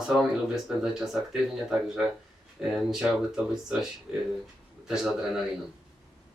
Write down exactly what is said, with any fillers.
są i lubię spędzać czas aktywnie, także musiałoby to być coś też z adrenaliną.